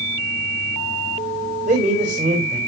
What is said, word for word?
They mean the same thing.